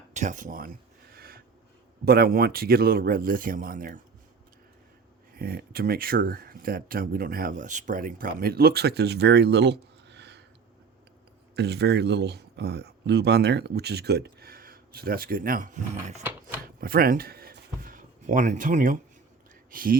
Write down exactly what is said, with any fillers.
Teflon, but I want to get a little red lithium on there to make sure that uh, we don't have a spreading problem. It looks like there's very little, there's very little uh, lube on there, which is good. So that's good. Now, my, my friend, Juan Antonio, he